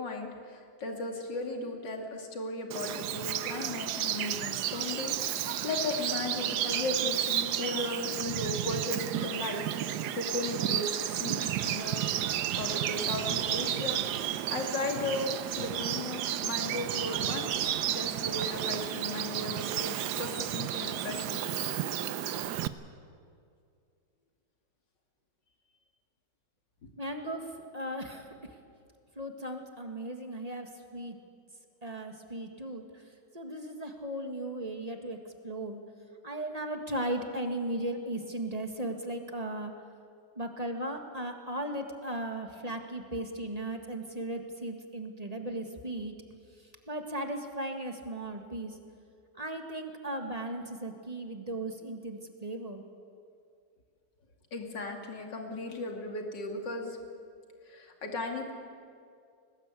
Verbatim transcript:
point, deserts really do tell a story about the climate and nature only, like the image of the civilization evolves into versions of the light, the filling fields of the Southeast Asia. I tried to remove my book for once, just to realize my processing Mango uh, fruit sounds amazing. I have sweets, uh, sweet tooth. So this is a whole new area to explore. I never tried any Middle Eastern desserts like uh, baklava. Uh, all that uh, flaky pastry nuts and syrup seems incredibly sweet, but satisfying in a small piece. I think a balance is a key with those intense flavor. Exactly, I completely agree with you because a tiny